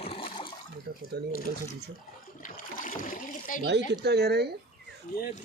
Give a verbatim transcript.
बेटा पता नहीं अंकल से पूछो भाई कितना गहरा है ये?